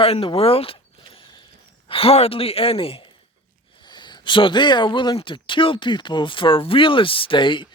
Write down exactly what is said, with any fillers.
are in the world? Hardly any. So they are willing to kill people for real estate